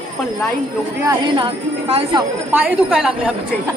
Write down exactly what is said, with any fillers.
पण लाईन एवढी आहे ना काय सांगू, पाय दुखायला लागले आमचे.